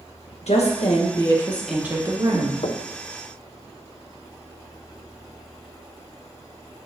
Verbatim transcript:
Just then Beatrice entered the room.